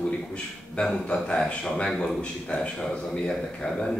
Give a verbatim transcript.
kultúrikus bemutatása, megvalósítása az, ami érdekel bennünk.